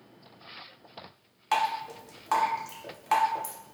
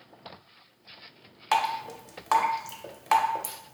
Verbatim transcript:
(no speech)